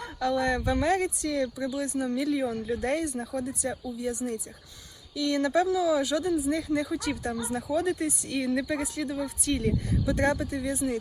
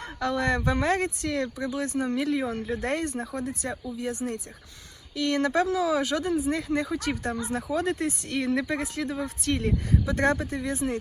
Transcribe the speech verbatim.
Але в Америці приблизно мільйон людей знаходиться у в'язницях. І, напевно, жоден з них не хотів там знаходитись і не переслідував цілі потрапити в в'язницю.